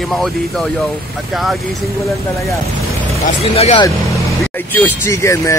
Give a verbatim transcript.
Ako dito, yo. At kakagising ko lang talaga. As in agad. Big Q's chicken, man.